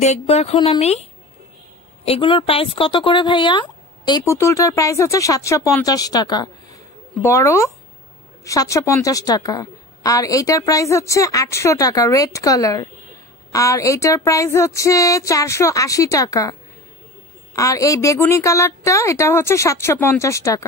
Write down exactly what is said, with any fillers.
দেখবো এখন আমি এগুলোর প্রাইস কত করে ভাইয়া। এই পুতুলটার প্রাইস হচ্ছে সাতশো পঞ্চাশ টাকা, বড় সাতশো পঞ্চাশ টাকা। আর এইটার প্রাইস হচ্ছে আটশো টাকা, রেড কালার। আর এইটার প্রাইস হচ্ছে চারশো আশি টাকা। আর এই বেগুনি কালারটা এটা হচ্ছে সাতশো পঞ্চাশ টাকা।